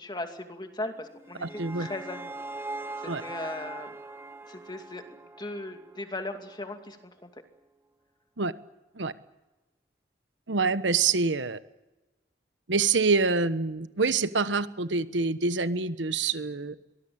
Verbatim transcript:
assez brutale parce qu'on ah, était très amis. C'était ouais. euh, c'était deux des valeurs différentes qui se confrontaient. Ouais, ouais. Ouais, ben c'est, heu, mais c'est, hem, oui, c'est pas rare pour des des des amis de se